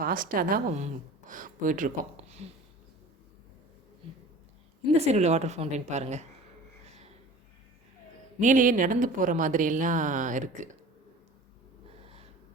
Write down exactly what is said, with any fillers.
ஃபாஸ்ட்டாக தான் போயிட்டுருக்கோம். இந்த சைடு உள்ள வாட்டர் ஃபவுண்டைன் பாருங்கள், மேலேயே நடந்து போகிற மாதிரியெல்லாம் இருக்குது.